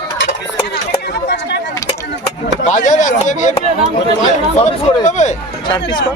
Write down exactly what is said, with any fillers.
বাজারে আছে চার পিস করে